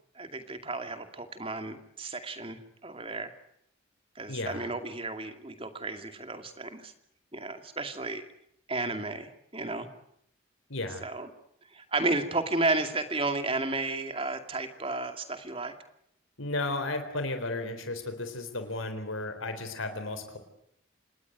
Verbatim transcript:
I think they probably have a Pokemon section over there. 'Cause, I mean, Yeah. over here, we we go crazy for those things, you know, especially anime, you know? Yeah. So, I mean, Pokemon, is that the only anime, uh, type, uh, stuff you like? No, I have plenty of other interests, but this is the one where I just have the most col